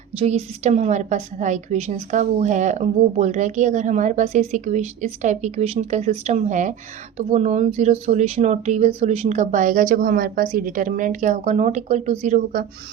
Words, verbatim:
जो ये सिस्टम हमारे पास था इक्वेशंस का वो है वो बोल रहा है कि अगर हमारे पास इस इक्वेशन इस टाइप की इक्वेशन का सिस्टम है तो वो नॉन ज़ीरो सॉल्यूशन और ट्रिवियल सॉल्यूशन कब आएगा, जब हमारे पास ये डिटर्मिनेंट क्या होगा, नॉट इक्वल टू ज़ीरो होगा।